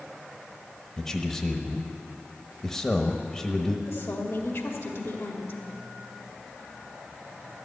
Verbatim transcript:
Had she deceived me? If so, she would do... The soul may be trusted to the end.